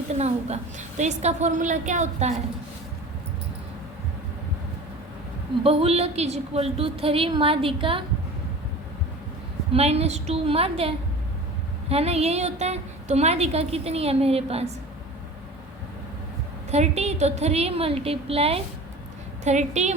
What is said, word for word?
कितना होगा, तो इसका फॉर्मूला क्या होता है, बहुलक इज इक्वल टू थ्री माध्यिका माइनस टू माध्य, है ना, यही होता है। तो माध्यिका कितनी है मेरे पास थर्टी, तो थ्री मल्टीप्लाई थर्टी